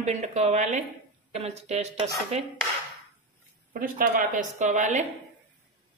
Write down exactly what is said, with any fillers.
పిండుకోవాలి, మంచి టేస్ట్ వస్తుంది. ఇప్పుడు స్టవ్ ఆపేసుకోవాలి.